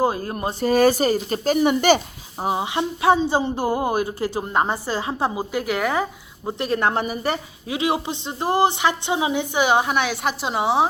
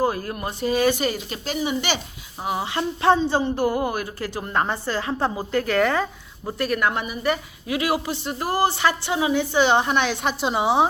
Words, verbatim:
이거 뭐 세세 이렇게 뺐는데 어, 한 판 정도 이렇게 좀 남았어요. 한 판 못되게 못되게 남았는데 유리오프스도 사천 원 했어요. 하나에 사천 원.